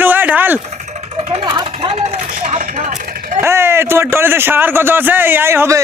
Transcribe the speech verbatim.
ঢাল এই তোমার টলেতে সার কত আছে এই হবে।